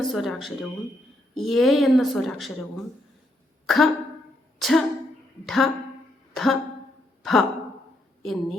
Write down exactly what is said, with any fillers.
സ്വരാക്ഷരവും A എന്ന സ്വരാക്ഷരവും ഖ, ഛ, ഢ, ധ, ഭ എന്നീ